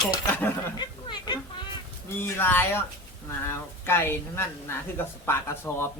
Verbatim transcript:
กบมีลายอ่ะหนาไก่ทั้งนั้นหนาคือกระสปากกระสอบ